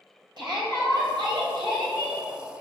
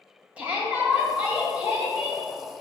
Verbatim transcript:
(no speech)